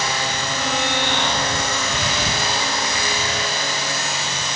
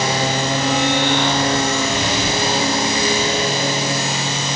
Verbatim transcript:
(no speech)